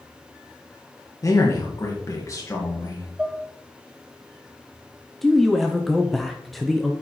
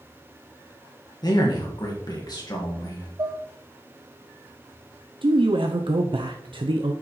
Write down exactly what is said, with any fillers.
They are now a great big strong man. Do you ever go back to the oak